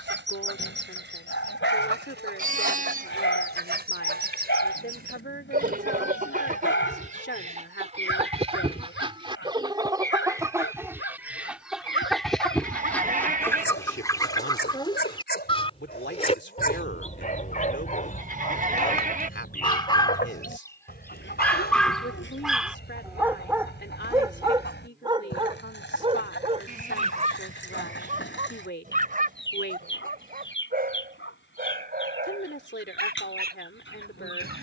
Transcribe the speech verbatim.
gold intention. The lesser bird gazed at the wonder and admired. Let them cover themselves in darkness, shun the happy light of day. What's the ship yonder? What light is fairer and more noble, and happier than his? With wings spread wide, and eyes fixed eagerly upon the spot where the sun was sure to rise, he waited, waited. Ten minutes later I followed him and the bird